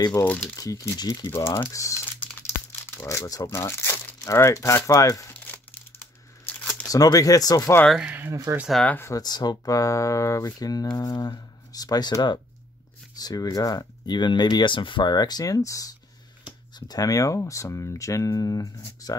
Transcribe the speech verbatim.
labeled Kiki Jiki box, but let's hope not. All right, pack five. So no big hits so far in the first half. Let's hope uh, we can uh, spice it up. See what we got. Even maybe get some Phyrexians, some Tameo, some Jin.